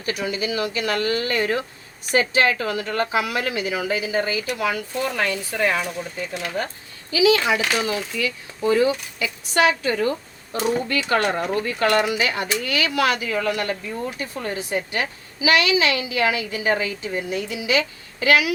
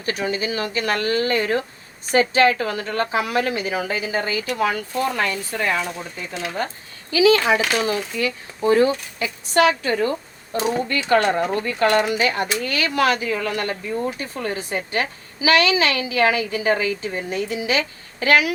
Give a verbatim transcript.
എടുത്തിട്ടുണ്ട്. ഇതിന് നോക്കി നല്ലൊരു സെറ്റായിട്ട് വന്നിട്ടുള്ള കമ്മലും ഇതിനുണ്ട്. ഇതിന്റെ rate one four nine zero ആണ് കൊടുത്തേക്കുന്നത്. ഇനി അടുത്ത് നോക്കി ഒരു എക്സാക്റ്റ് ഒരു റൂബി കളർ റൂബി കളറിന്റെ അതേമാതിരിയുള്ള നല്ല ബ്യൂട്ടിഫുൾ ഒരു സെറ്റ് നയൻ നയൻറ്റി ആണ് ഇതിന്റെ റേറ്റ് വരുന്നത്. ഇതിന്റെ രണ്ട്